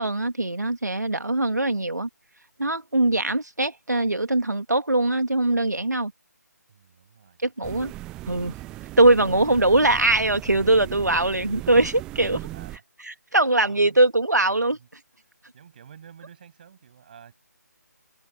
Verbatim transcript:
Phần á thì nó sẽ đỡ hơn rất là nhiều á. Nó, ừm, giảm stress, ơ, giữ tinh thần tốt luôn á, chứ hông đơn giản đâu. Ừm, đúng rồi. Giấc ngủ á, ừ, tui mà ngủ hông đủ là ai mà khều tui là tui quạu liền, tui, kiểu, À. không làm gì Ờ. tui cũng quạu luôn. Giống, kiểu, mấy đứa mấy đứa sáng sớm, kiểu, ờ